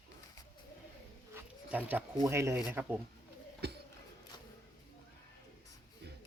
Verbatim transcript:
อาจารย์จับคู่ให้เลยนะครับผม